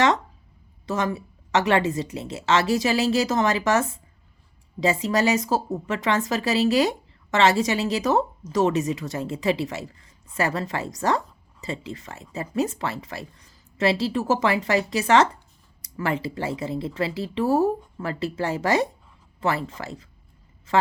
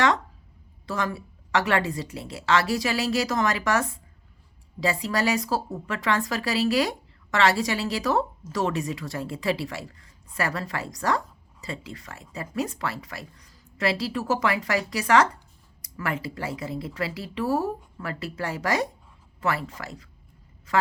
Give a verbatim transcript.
तो हम अगला डिजिट लेंगे, आगे चलेंगे तो हमारे पास डेसिमल है, इसको ऊपर ट्रांसफ़र करेंगे और आगे चलेंगे तो दो डिजिट हो जाएंगे, थर्टी फाइव, सेवन फाइव सा thirty five, that means point five. Twenty two को पॉइंट फाइव के साथ मल्टीप्लाई करेंगे, twenty two multiply by point five,